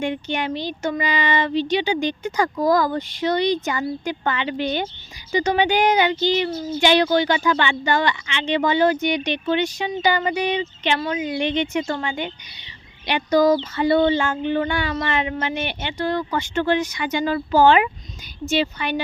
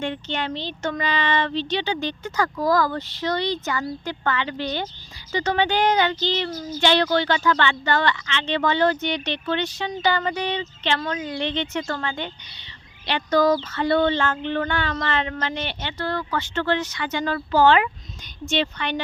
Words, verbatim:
দেখে আমি তোমরা ভিডিওটা দেখতে থাকো, অবশ্যই জানতে পারবে। তো তোমাদের আর কি যাই হোক ওই কথা বাদ দাও, আগে বলো যে ডেকোরেশনটা আমাদের কেমন লেগেছে তোমাদের? এত ভালো লাগলো না আমার, মানে এত কষ্ট করে সাজানোর পর যে ফাইনাল